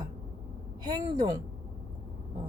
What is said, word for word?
행동, 어,